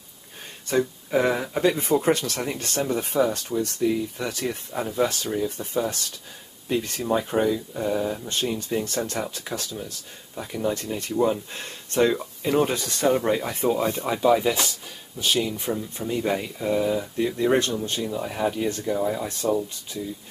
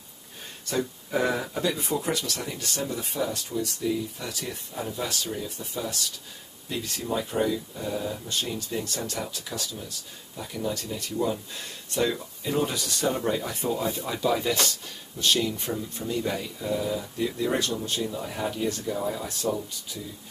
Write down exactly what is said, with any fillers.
So uh, a bit before Christmas, I think December the first was the thirtieth anniversary of the first B B C Micro uh, machines being sent out to customers back in nineteen eighty-one. So in order to celebrate, I thought I'd, I'd buy this machine from, from eBay. Uh, the, the original machine that I had years ago, I, I sold to